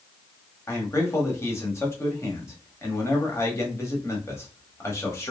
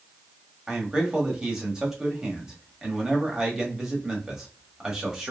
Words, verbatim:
I am grateful that he is in such good hands, and whenever I again visit Memphis, I shall